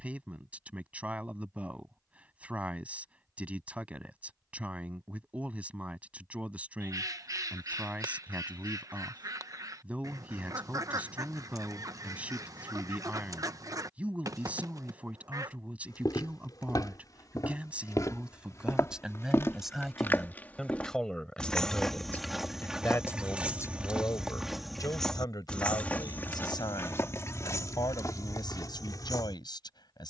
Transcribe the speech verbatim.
pavement to make trial of the bow. Thrice did he tug at it, trying with all his might to draw the string, and thrice he had to leave off, though he had hoped to string the bow and shoot through the iron. "You will be sorry for it afterwards if you kill a bard who can sing both for gods and men as I can." Turned color as they heard it. That moment, moreover, Jove thundered loudly as a sign, as the heart of Ulysses rejoiced as